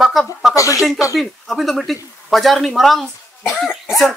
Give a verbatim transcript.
paka paka building ka bin abin to miti bajar ni marang